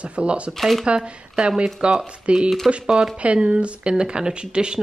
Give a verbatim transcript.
for lots of paper. Then we've got the pushboard pins in the kind of traditional